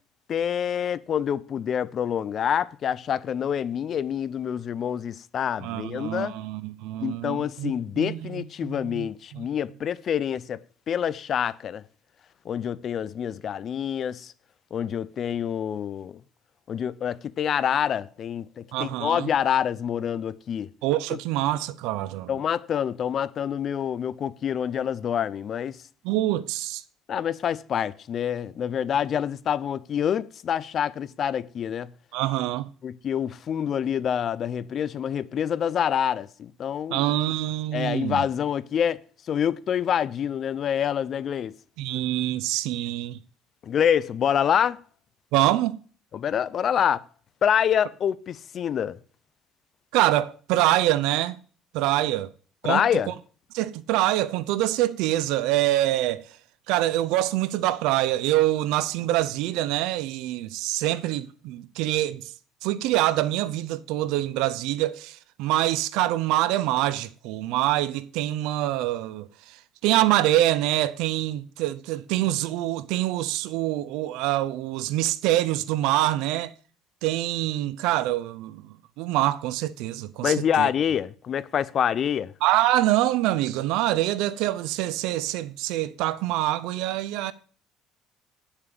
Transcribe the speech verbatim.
até quando eu puder prolongar, porque a chácara não é minha, é minha e dos meus irmãos, está à venda. Então, assim, definitivamente, minha preferência pela chácara, onde eu tenho as minhas galinhas, onde eu tenho... Onde eu... Aqui tem arara, tem... Aqui tem nove araras morando aqui. Poxa, que massa, cara. Estão matando, estão matando o meu, meu coqueiro onde elas dormem, mas... Putz... Ah, mas faz parte, né? Na verdade, elas estavam aqui antes da chácara estar aqui, né? Uhum. Porque o fundo ali da, da represa chama Represa das Araras. Então, uhum. é, a invasão aqui é... Sou eu que estou invadindo, né? Não é elas, né, Gleison? Sim, sim. Gleison, bora lá? Vamos. Então, bora, bora lá. Praia ou piscina? Cara, praia, né? Praia. Praia? Com, com, praia, com toda certeza. É... Cara, eu gosto muito da praia. Eu nasci em Brasília, né? E sempre criei, fui criada a minha vida toda em Brasília. Mas, cara, o mar é mágico. O mar, ele tem uma... Tem a maré, né? Tem, tem, os, o, tem os, o, o, a, os mistérios do mar, né? Tem, cara... O mar, com certeza. Com Mas certeza. E a areia? Como é que faz com a areia? Ah, não, meu amigo. Na areia você, você, você, você tá com uma água e aí